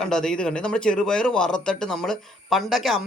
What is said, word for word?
കണ്ടോ അത് ഇത് കണ്ടത് നമ്മൾ ചെറുപയർ വറുത്തിട്ട് നമ്മൾ പണ്ടൊക്കെ